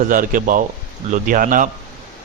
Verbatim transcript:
हज़ार के भाव। लुधियाना